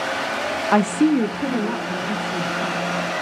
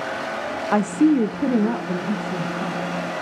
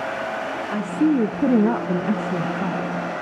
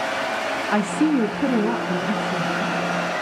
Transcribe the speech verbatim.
I see you putting up an effort.